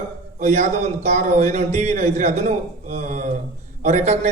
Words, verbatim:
ಯಾವುದೋ ಒಂದು ಕಾರು ಏನೋ ಟಿವಿನೋ ಇದ್ರೆ ಅದನ್ನು ರೆಕಗ್ನೈಸ್